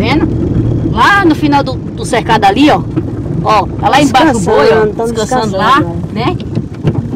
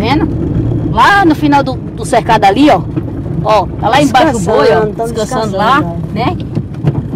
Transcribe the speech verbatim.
vendo? Lá no final do, do cercado ali, ó. Ó, tá lá embaixo do boi, ó. Descansando lá, né?